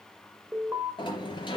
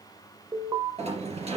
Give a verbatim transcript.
(no speech)